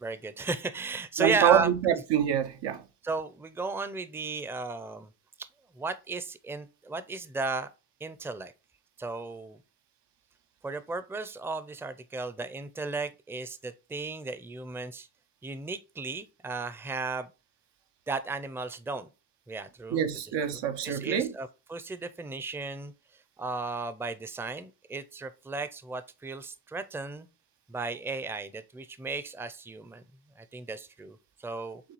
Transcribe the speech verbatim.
Very good. So One yeah, uh, thousand question here. Yeah. so we go on with the um, what is in what is the intellect? So for the purpose of this article, the intellect is the thing that humans uniquely uh, have that animals don't. Yeah, true. That Yes, is true. yes, This is absolutely. a fuzzy definition uh, by design. It reflects what feels threatened by A I, that which makes us human. I think that's true. So